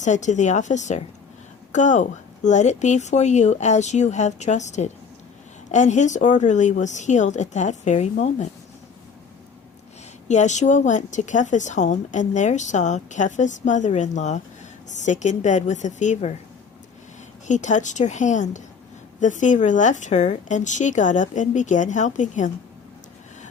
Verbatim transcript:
said to the officer, "Go, let it be for you as you have trusted." And his orderly was healed at that very moment. Yeshua went to Kepha's home and there saw Kepha's mother-in-law sick in bed with a fever. He touched her hand. The fever left her, and she got up and began helping him.